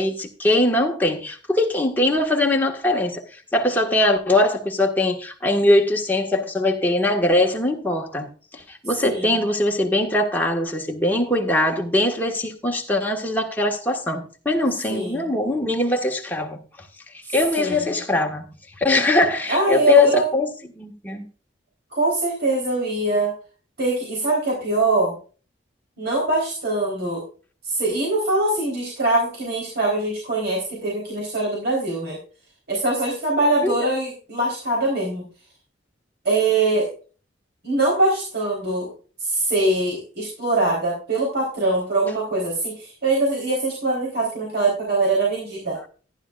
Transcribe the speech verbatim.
quem não tem. Porque quem tem não vai fazer a menor diferença. Se a pessoa tem agora, se a pessoa tem em mil e oitocentos, se a pessoa vai ter na Grécia, não importa. Você Sim. tendo, você vai ser bem tratado, você vai ser bem cuidado dentro das circunstâncias daquela situação. Mas não sendo, meu amor, no mínimo vai ser escravo. Eu mesma ia ser escrava. Ah, eu tenho eu... essa consciência. Com certeza eu ia ter que... E sabe o que é pior? Não bastando... E não falo assim de escravo que nem escravo a gente conhece, que teve aqui na história do Brasil, né? É situação de trabalhadora lascada mesmo. É... Não bastando ser explorada pelo patrão por alguma coisa assim, eu ainda ia ser explorada em casa, que naquela época a galera era vendida.